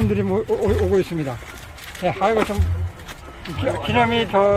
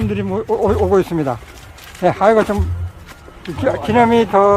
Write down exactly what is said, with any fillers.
들이 오, 오, 오고 있습니다. 네, 아이고 좀 기, 기념이 더